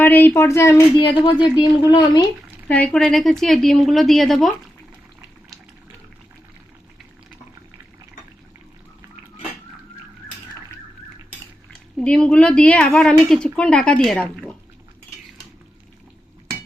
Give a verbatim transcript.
আর এই পর্যায়ে আমি দিয়ে দেবো যে ডিমগুলো আমি ফ্রাই করে রেখেছি, এই ডিমগুলো দিয়ে দেবো। ডিমগুলো দিয়ে আবার আমি কিছুক্ষণ ঢাকা দিয়ে রাখবো।